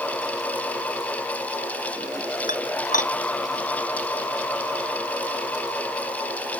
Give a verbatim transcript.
(no speech)